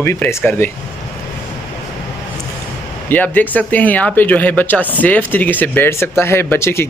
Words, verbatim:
वो भी प्रेस कर दे। ये आप देख सकते हैं यहाँ पे जो है बच्चा सेफ तरीके से बैठ सकता है, बच्चे की